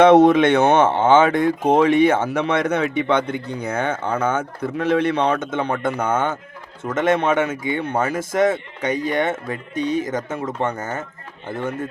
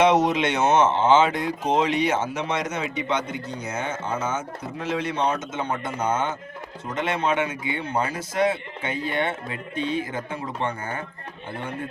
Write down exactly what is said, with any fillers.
எல்லா ஊர்லேயும் ஆடு கோழி அந்த மாதிரி தான் வெட்டி பார்த்துருக்கீங்க. ஆனால் திருநெல்வேலி மாவட்டத்தில் மட்டும்தான் சுடலை மாடனுக்கு மனுஷ கையை வெட்டி ரத்தம் கொடுப்பாங்க. அது வந்து